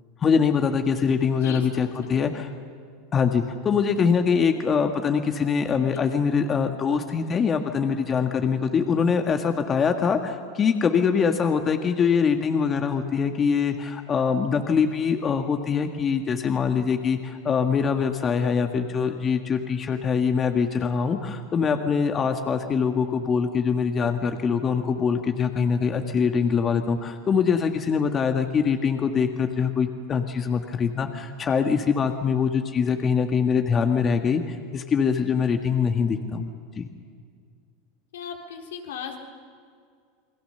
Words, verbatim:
मुझे नहीं पता था कि ऐसी रेटिंग वगैरह भी चेक होती है। हाँ जी, तो मुझे कहीं न कहीं एक अ, पता नहीं किसी ने अ, मे आई थिंक मेरे अ, दोस्त ही थे या पता नहीं मेरी जानकारी में कोई थी, उन्होंने ऐसा बताया था कि कभी-कभी ऐसा होता है कि जो ये रेटिंग वगैरह होती है कि ये अ, नकली भी अ, होती है कि जैसे मान लीजिए कि अ, मेरा व्यवसाय है या फिर जो ये जो टी-शर्ट है ये मैं बेच रहा हूँ, तो मैं अपने आस-पास के लोगों को बोल के जो मेरी जानकार के लोग हैं उनको बोल के जो है कहीं न कहीं अच्छी रेटिंग दिलवा लेता हूँ। तो मुझे ऐसा किसी ने बताया था कि रेटिंग को देखकर जो है कोई अ, चीज़ मत खरीदना। शायद इसी बात में वो जो चीज़ है कहीं न कहीं मेरे ध्यान में रह गई, जिसकी वज़ह से जो मैं रेटिंग नहीं देखता हूँ। जी। क्या आप किसी खास